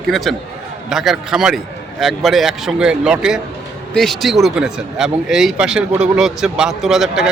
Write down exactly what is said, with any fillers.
কিনেছেন ঢাকার খামারি একবারে একসঙ্গে লটে তেইশটি গরু কিনেছেন এবং এই পাশের গরুগুলো হচ্ছে বাহাত্তর হাজার টাকা